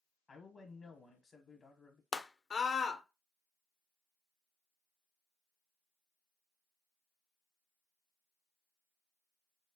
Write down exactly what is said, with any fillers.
I will wed no one except the daughter of the... Ah!